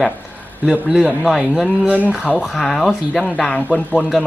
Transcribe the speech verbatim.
แบบเหลือบๆหน่อยเงินเงินขาวๆสีด่างๆปนๆกัน